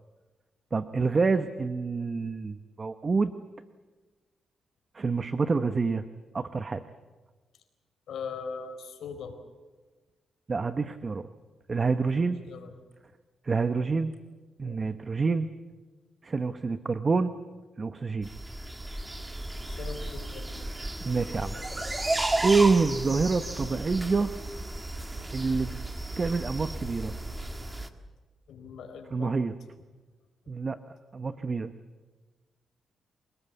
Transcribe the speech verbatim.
طب الغاز الموجود في المشروبات الغازية أكتر حاجة؟ آه الصودا. لا هديك اختيارات: الهيدروجين الهيدروجين النيتروجين، ثاني أكسيد الكربون، الأكسجين. ماشي يا عم. إيه الظاهرة الطبيعية اللي بتعمل أمواج كبيرة في المحيط؟ لا، أمواج كبيرة.